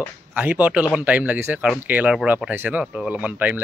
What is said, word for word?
আহি পাওঁতে অলপমান টাইম লাগিছে কাৰণ কেৰেলাৰ পৰা পঠাইছে ন, তো অলপমান টাইম